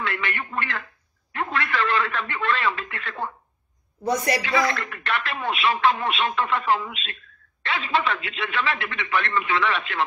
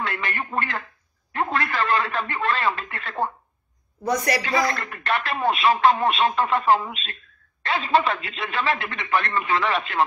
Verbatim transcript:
Mais, mais, Yukuli, Yukuli, ça rétablit oreille embêtée, c'est quoi? Bon, c'est bon. Gâtez mon j'entends, mon j'entends, ça, ça en mouche. Et je pense que j'ai jamais un début de parler, même si on a la tienne.